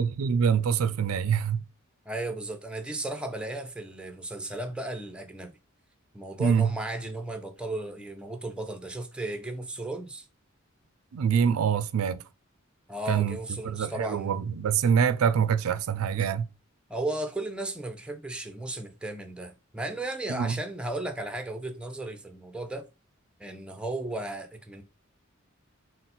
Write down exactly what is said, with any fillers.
اللي بينتصر في النهاية. ايوه بالظبط، انا دي الصراحه بلاقيها في المسلسلات بقى الاجنبي، موضوع ان هم عادي ان هم يبطلوا يموتوا البطل ده. شفت جيم اوف ثرونز؟ جيم اه سمعته. اه جيم كان اوف ثرونز مسلسل حلو طبعا. برضه، بس النهاية بتاعته ما كانتش أحسن حاجة يعني. هو كل الناس ما بتحبش الموسم الثامن ده، مع انه يعني مم. عشان هقول لك على حاجه، وجهه نظري في الموضوع ده ان هو من